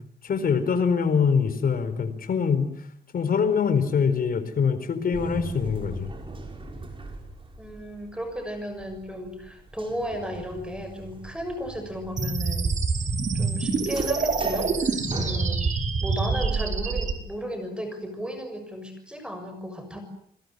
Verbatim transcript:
최소 열다섯 명은 있어야, 그러니까 총, 총 서른 명은 있어야지 어떻게 보면 출 게임을 할 수 있는 거지. 음, 그렇게 되면은 좀 동호회나 이런 게 좀 큰 곳에 들어가면은 좀 쉽게 하겠지만, 어, 뭐 나는 잘 모르겠, 모르겠는데 그게 모이는 게 좀 쉽지가 않을 것 같아.